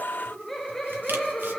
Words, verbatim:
(no speech)